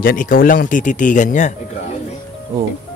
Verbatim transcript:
Diyan ikaw lang ang tititigan niya. Eh, grabe. Oh.